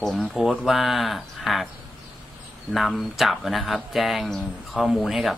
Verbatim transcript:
ผมโพสต์ว่าหากนำจับนะครับแจ้งข้อมูลให้กับ